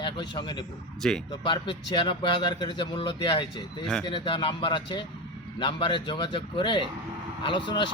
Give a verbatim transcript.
একই সঙ্গে নেব জি। তো পার পিস ছিয়ানব্বই হাজার করে যে মূল্য দেওয়া হয়েছে, তো স্ক্রিনে দেওয়া নাম্বার আছে, নাম্বারে যোগাযোগ করে আলোচনা